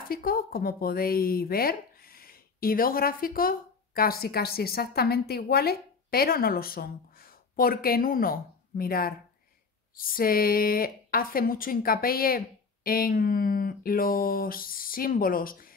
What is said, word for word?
gráficos, como podéis ver, y dos gráficos casi casi exactamente iguales, pero no lo son, porque en uno, mirar, se hace mucho hincapié en los símbolos